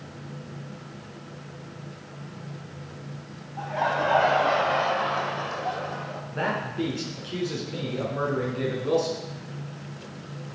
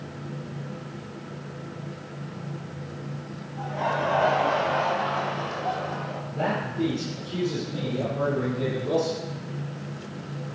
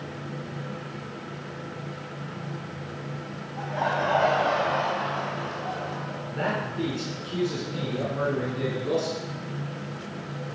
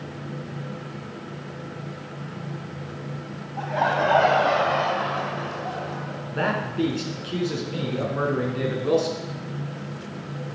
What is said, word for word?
That beast accuses me of murdering David Wilson.